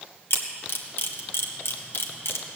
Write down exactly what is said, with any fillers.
(no speech)